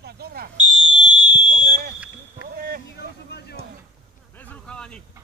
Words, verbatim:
Dobra. Dobry. Dobry. Bez rucha, Ani.